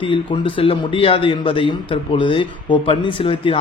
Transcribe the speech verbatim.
கொண்டு செல்ல முடியாது என்பதையும் தற்பொழுது ஓ பன்னீர்செல்வத்தின்